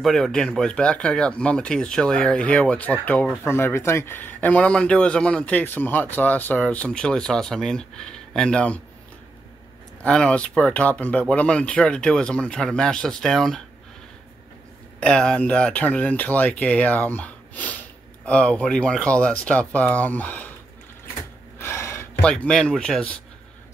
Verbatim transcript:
Everybody, Danny Boy's back. I got Mama T's chili right here, what's left over from everything. And what I'm going to do is I'm going to take some hot sauce, or some chili sauce, I mean. And, um, I don't know, it's for a topping, but what I'm going to try to do is I'm going to try to mash this down. And, uh, turn it into like a, um, oh, what do you want to call that stuff? Um, like manwiches.